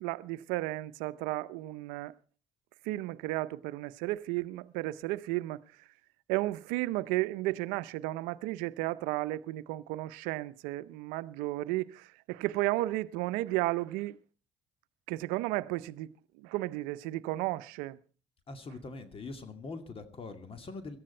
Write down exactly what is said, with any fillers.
la differenza tra un film creato per un essere film, per essere film e un film che invece nasce da una matrice teatrale, quindi con conoscenze maggiori e che poi ha un ritmo nei dialoghi che secondo me poi si, di- come dire, si riconosce. Assolutamente, io sono molto d'accordo, ma sono del-